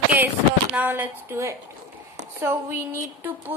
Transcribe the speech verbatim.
Okay, so now let's do it. So we need to put